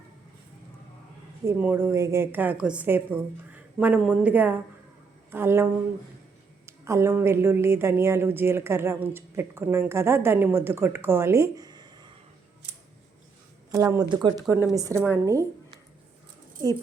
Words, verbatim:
ఈ మూడు వేగాక కొద్దిసేపు మనం ముందుగా అల్లం అల్లం వెల్లుల్లి ధనియాలు జీలకర్ర ఉంచి పెట్టుకున్నాం కదా, దాన్ని ముద్ద కొట్టుకోవాలి. అలా ముద్ద కొట్టుకున్న మిశ్రమాన్ని ఈ